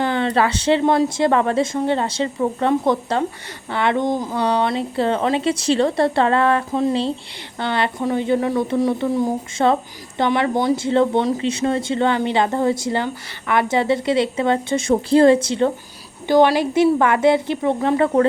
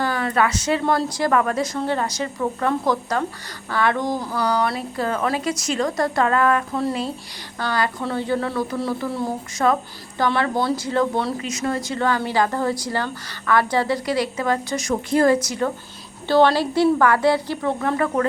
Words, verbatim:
রাসের মঞ্চে বাবাদের সঙ্গে রাসের প্রোগ্রাম করতাম, আরও অনেক অনেকে ছিল, তো তারা এখন নেই, এখন ওই জন্য নতুন নতুন মুখ সব। তো আমার বোন ছিল, বোন কৃষ্ণ হয়েছিল, আমি রাধা হয়েছিলাম, আর যাদেরকে দেখতে পাচ্ছ সখী হয়েছিল। তো অনেক দিন বাদে আর কি প্রোগ্রামটা করে